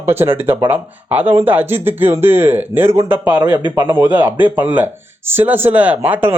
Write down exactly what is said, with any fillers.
பச்சன் நடித்த படம். அதை வந்து அஜித்துக்கு வந்து நேர்கொண்ட பார்வை அப்படின்னு பண்ணும்போது அப்படியே பண்ணல, சில சில மாற்றங்கள்